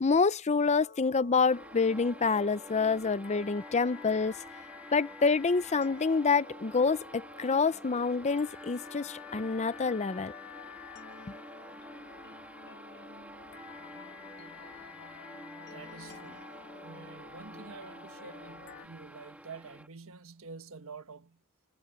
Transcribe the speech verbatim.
Most rulers think about building palaces or building temples, but building something that goes across mountains is just another level. That is true. And one thing I want to share with you, like that ambition steals a lot of